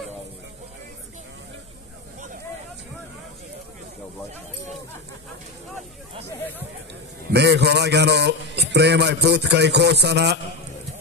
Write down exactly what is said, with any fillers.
Meho lagano spremaj putka i kosana.